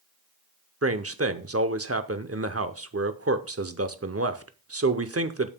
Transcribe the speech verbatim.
Strange things always happen in the house where a corpse has thus been left, so we think that